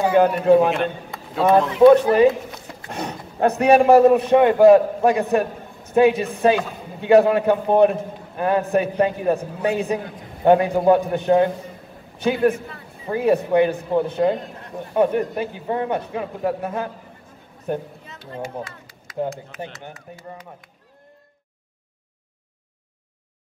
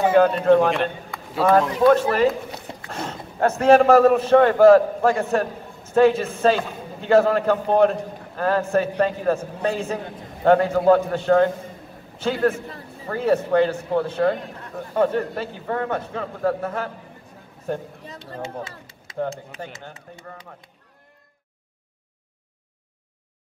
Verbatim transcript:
Garden, enjoy London. Uh, unfortunately, that's the end of my little show, but like I said, stage is safe. If you guys want to come forward and say thank you, that's amazing. That means a lot to the show. Cheapest, freest way to support the show. Oh, dude, thank you very much. If you want to put that in the hat, say, oh, well, perfect. Thank you, man. Thank you very much.